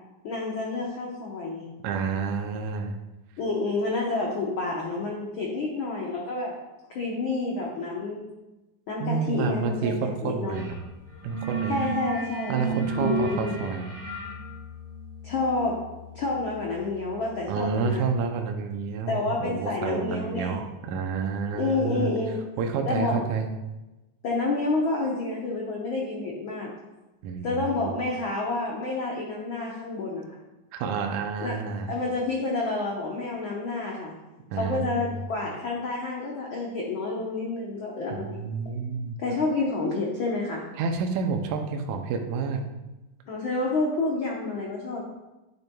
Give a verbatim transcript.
นางจะเลือกข้าวซอยอ่าอืมอืมมันน่าจะแบบถูกปากแล้วมันเผ็ดนิดหน่อยแล้วก็แบบครีมมี่แบบน้ำน้ำกะทิมันมันสีขข้นๆหน่อยเนาะมันข้นหน่อยใช่ใช่ใช่อะไรคนชอบเปล่าข้าวซอยชอบชอบน้อยกว่าน้ำเงี้ยวก็แต่อ๋อชอบนะชอบน้ำกับน้ำเงี้ยวแต่ว่าโอ้เป็นสายน้ำเงี้ยวไงน้ำเงี้ยวอ่าอืมอืมอืมโอ้ยเข้าแต่บอกใจเข้าใจแต่น้ำเงี้ยวมันก็เอาจริงๆนะคือเป็นคนไม่ได้กินเผ็ดมากอืจะต้องบอกแม่มค้าว่าไม่ราดไอ้น้ำหน้าข้างบนอะค่ะ อ่นะาเออมันจะพริกมันจะลอยๆบอกไม่เอาน้ำหน้าค่ะอ่เขาก็จะากวาดข้างใต้ห้างก็จะเออเผ็ดน้อยลงนิดนึงก็เออออืร่อยแต่มชอบกินของเผ็ดใช่ไหมคะใช่ใช่ใช่ผมชอบกินของเผ็ดมากอ๋อแสดงว่าพวกพวกยำอะไรก็ชอบ